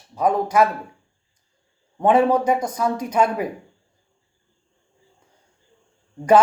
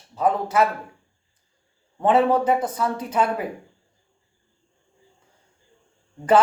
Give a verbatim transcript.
ভালো থাকবে, মনের মধ্যে একটা শান্তি থাকবে।